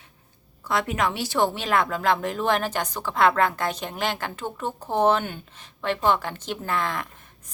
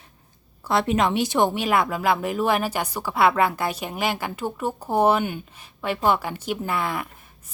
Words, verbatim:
ขอพี่น้องมีโชคมีลาภลำลำรวยๆนอกจากสุขภาพร่างกายแข็งแรงกันทุกๆคนไว้พอกันคลิปหน้า